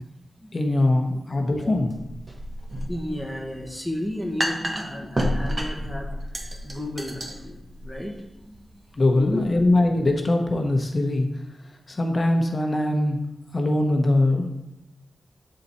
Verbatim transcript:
in your Apple phone. Yeah, Siri, and you uh, Android have Google, right? Google in my desktop on the Siri. Sometimes when I'm alone with the